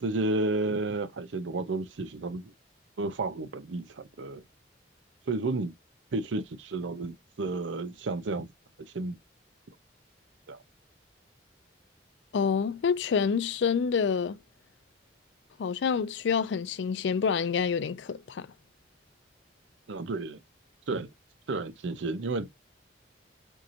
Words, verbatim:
这些海鲜的话，都是其实他们都是法国本地产的，所以说你可以随时吃到这这像这样子的海鲜，这样。哦，因为全生的好像需要很新鲜，不然应该有点可怕。嗯，对，是很是很新鲜，因为